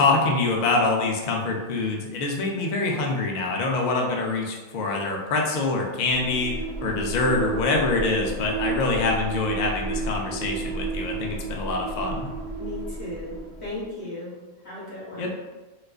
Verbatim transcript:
talking to you about all these comfort foods, it has made me very hungry now. I don't know what I'm going to reach for, either a pretzel or candy or dessert or whatever it is, but I really have enjoyed having this conversation with you. I think it's been a lot of fun. Me too. Thank you. Have a good one. Yep.